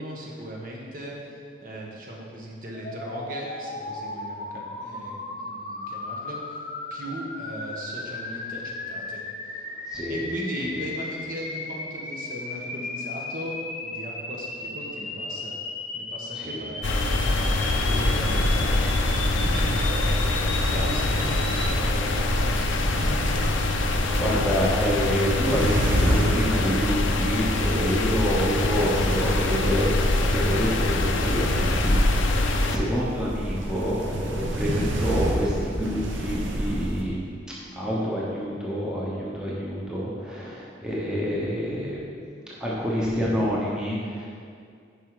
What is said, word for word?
Sicuramente, ehm, diciamo così, delle droghe, se così vogliamo ca ehm, chiamarlo, più, ehm, socialmente accettate. E Sì. quindi prima che ti rendi conto di essere un alcolizzato, di acqua sotto i ponti ne passa ne passa anche Sì. parecchia. Guarda, ehm, tu hai detto io secondo amico presentò questi gruppi di autoaiuto, aiuto, aiuto, eh, alcolisti anonimi